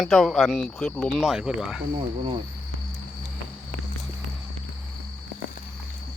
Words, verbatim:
เจ้าอันคือล้มหน่อยเพื่อนวะล้มหน่อยล้มหน่อย